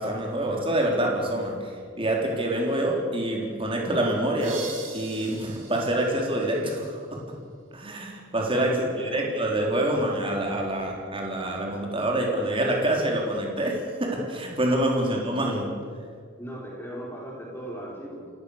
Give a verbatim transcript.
para mi juego. Esto de verdad pasó, man. Fíjate que vengo yo y conecto la memoria y para hacer acceso directo. Para hacer acceso directo al del juego, man, a la, a la, a la, a la computadora. Y cuando llegué a la casa y lo conecté, pues no me funcionó, mano. No te creo, no pasaste todos los archivos.